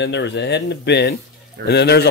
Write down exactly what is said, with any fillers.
Then there was a head in the bin, and then there's a